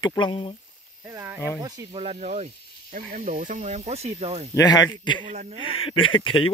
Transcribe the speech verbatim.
chục lần. Thế là rồi. Em có xịt một lần rồi. Em em đổ xong rồi em có xịt rồi. Dạ. Xịt một lần nữa. Được kỹ quá.